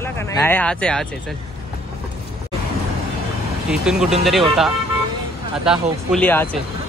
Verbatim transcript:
नाही हाच आहे हाच आहे चल. इथून कुठून तरी होता आता होपफुली हाच आहे.